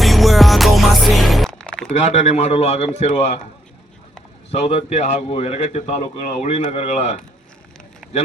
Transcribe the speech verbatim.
everywhere I go my scene. ಉದ್ಘಾಟನೆ ಮಾಡಲು ಆಗಮಿಸಿರುವ ಸೌದತ್ತಿ ಹಾಗೂ ಯರಗಟ್ಟಿ ತಾಲೂಕುಗಳ ಉಳಿ ನಗರಗಳ